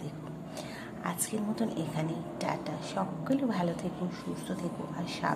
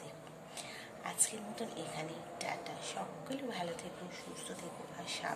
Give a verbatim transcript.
আজকের মতন এখানেই টাটা। সকলে ভালো থেকো, সুস্থ থেকো আর